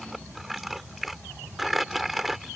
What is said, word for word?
(no speech)